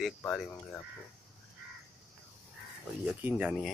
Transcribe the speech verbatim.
देख पा रहे होंगे आपको, और यकीन जानिए